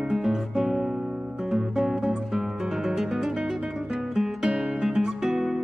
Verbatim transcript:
(no speech)